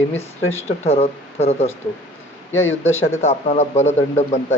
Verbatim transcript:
नेहमी श्रेष्ठ ठरत ठरत असतो. या युद्धशाळेत आपणाला बलदंड बनता